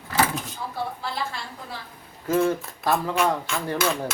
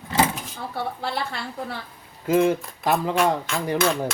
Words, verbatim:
เอากับวันละครั้งตัวเนาะคือตำแล้วก็ครั้งเดียวรวดเลย